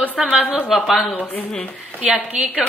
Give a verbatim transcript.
Me gustan más los guapangos. Uh-huh. Y aquí creo